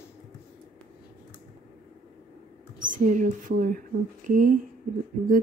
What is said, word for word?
zero four. Okay, good.